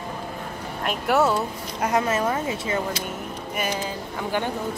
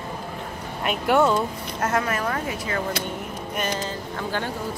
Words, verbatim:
I go, I have my luggage here with me, and I'm gonna go